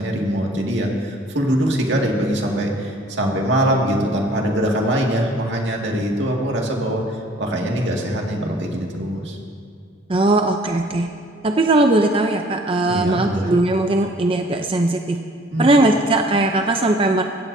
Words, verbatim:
remote. Jadi ya full duduk sih Kak dari pagi sampai sampai malam gitu tanpa ada gerakan lain ya. Makanya dari itu aku ngerasa bahwa, wah kayaknya ini nggak sehat nih kalau kayak gini terus. Oh, oke oke. Tapi kalau boleh tahu ya Kak, eee, Iya maaf boleh. sebelumnya mungkin ini agak sensitif. Pernah nggak sih Kak, kayak Kakak sampai mer